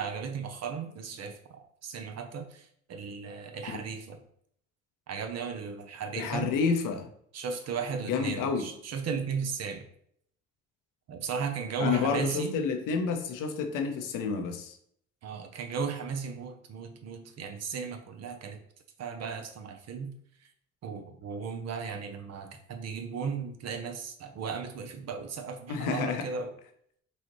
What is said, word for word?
عجبتني مؤخرا لسه شايفها في السينما حتى، ال- الحريفة. عجبني أوي الحريفة. الحريفة شفت واحد جامد واتنين، قوي. ش- شفت الاتنين في السينما. بصراحة كان جو انا برضه شفت حماسي. الاتنين بس شفت التاني في السينما بس. اه كان جو حماسي موت موت موت، يعني السينما كلها كانت بتتفاعل بقى يا اسطى مع الفيلم. و- وجون بقى، يعني لما كان حد يجيب جون تلاقي الناس وقامت وقفت بقى وتسقف بحرارة كده.